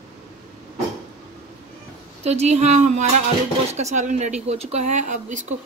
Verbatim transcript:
तो जी हाँ, हमारा आलू गोश्त का सालन रेडी हो चुका है। अब इसको